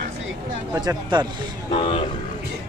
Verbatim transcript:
पचहत्तर